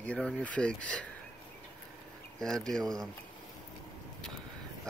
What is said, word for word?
Get on your figs. Gotta deal with them.